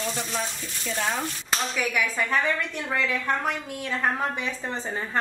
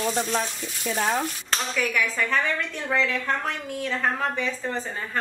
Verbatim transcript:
all the black shit out. Okay guys, I have everything ready. I have my meat, I have my vegetables, and I have